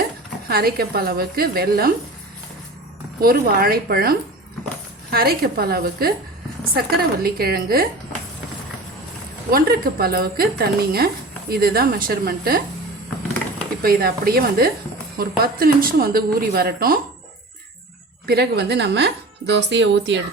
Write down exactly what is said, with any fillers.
அரை கப் அளவுக்கு வெல்லம், ஒரு வாழைப்பழம், அரை கப் அளவுக்கு சக்கரவள்ளி கிழங்கு, ஒன்றரை கப் அளவுக்கு தண்ணிங்க. இதுதான் மெஷர்மெண்ட்டு. இப்போ இதை அப்படியே வந்து ஒரு பத்து நிமிஷம் வந்து ஊறி வரட்டும். பிறகு வந்து நம்ம தோசையை ஊற்றி எடுத்து